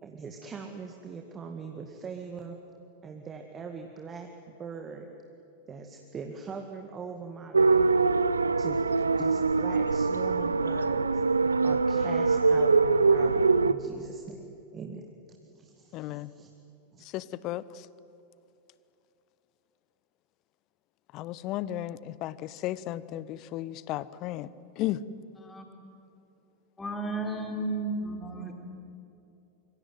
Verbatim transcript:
and his countenance be upon me with favor, and that every black bird that's been hovering over my life, to this black swarming birds are cast out and routed in Jesus' name. Amen. Amen. Sister Brooks, I was wondering if I could say something before you start praying. One.